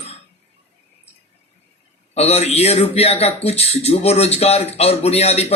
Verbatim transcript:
अगर ये रुपया का कुछ जुबो रोजगार और बुनियादी